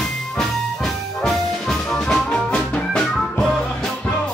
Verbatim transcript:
(no speech)